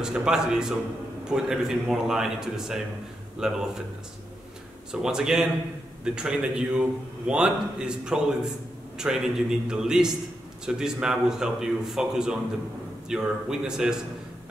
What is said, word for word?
capacity, so put everything more aligned into the same level of fitness. So once again, the training that you want is probably the training you need the least. So this map will help you focus on the, your weaknesses